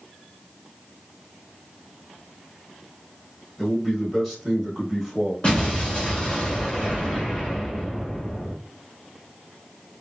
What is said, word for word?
It will be the best thing that could befall.